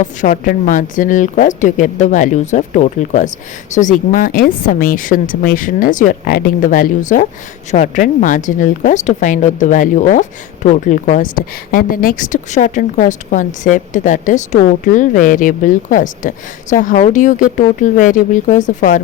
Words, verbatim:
of short and marginal cost, you get the values of total cost. So sigma is summation. Summation is you're adding the values of short and marginal cost to find out the value of total cost. And the next shortened cost concept, that is total variable cost. So how do you get total variable cost? The formula